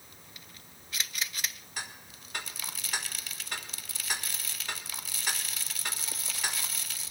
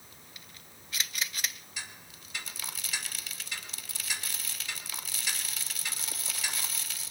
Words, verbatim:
(no speech)